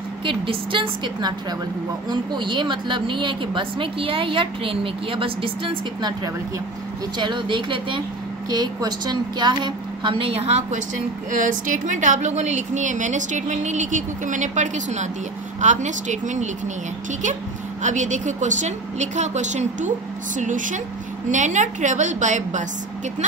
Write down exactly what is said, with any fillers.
कि डिस्टेंस कितना ट्रेवल हुआ। उनको ये मतलब नहीं है कि बस में किया है या ट्रेन में किया, बस डिस्टेंस कितना ट्रेवल किया। ये चलो देख लेते हैं कि क्वेश्चन क्या है। हमने यहाँ क्वेश्चन स्टेटमेंट आप लोगों ने लिखनी है, मैंने स्टेटमेंट नहीं लिखी क्योंकि मैंने पढ़ के सुना दिया, आपने स्टेटमेंट लिखनी है, ठीक है। अब ये देखो क्वेश्चन लिखा, question to solution. Naina travel by बस, कितना